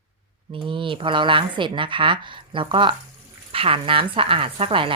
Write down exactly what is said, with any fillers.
นี่พอเราล้างเสร็จนะคะแล้วก็ผ่านน้ำสะอาดสักหลาย